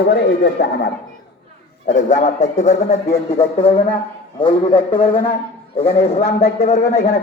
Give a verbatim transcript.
এই দেশটা আমার, এটা জামাত থাকতে পারবে না, বিএনপি থাকতে পারবে না, মৌলবি থাকতে পারবে না, এখানে ইসলাম থাকতে পারবে না, এখানে